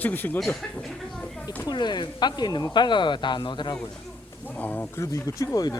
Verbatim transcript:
찍으신 거죠? 이 쿨러 밖에 너무 밝아가 다 안 오더라고요. 아, 그래도 이거 찍어야 돼.